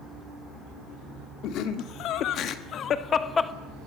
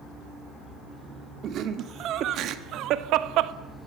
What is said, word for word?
(no speech)